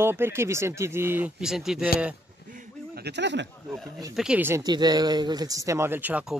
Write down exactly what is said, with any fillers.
Perché vi sentite... Vi sentite... Perché vi sentite che il sistema ce l'ha con